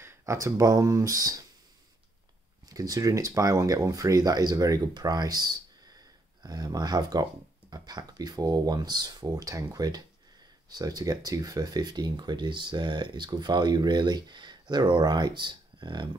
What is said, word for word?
Atom Bombs, considering it's buy one get one free, that is a very good price. Um, I have got a pack before once for ten quid, so to get two for fifteen quid is uh, is good value really. They're alright. Um,